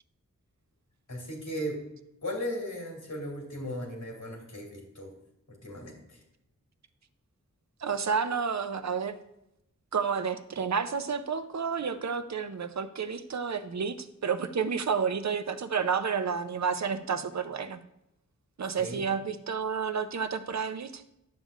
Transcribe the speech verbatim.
Así que, ¿cuáles han sido los últimos animes buenos que habéis visto últimamente? O sea, no, a ver, como de estrenarse hace poco, yo creo que el mejor que he visto es Bleach, pero porque es mi favorito, yo cacho, pero no, pero la animación está súper buena. No sé si Sí. has visto la última temporada de Bleach.